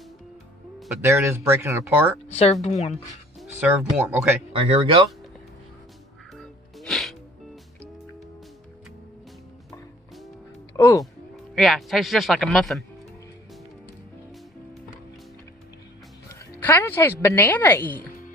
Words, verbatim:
But there it is, breaking it apart. Served warm. Served warm. Okay. All right, here we go. Oh, yeah, it tastes just like a muffin. Kind of tastes banana-y.